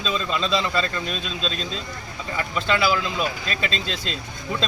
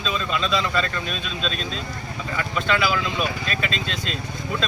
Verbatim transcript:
వరకు అన్నదానం కార్యక్రమం నిర్వహించడం జరిగింది. బస్టాండ్ ఆవరణంలో కేక్ కటింగ్ చేసి